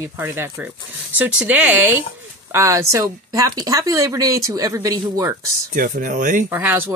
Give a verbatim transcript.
be part of that group. So today, uh, so happy happy Labor Day to everybody who works. Definitely. Or has work.